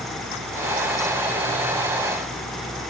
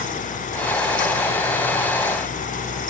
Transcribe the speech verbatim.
(no speech)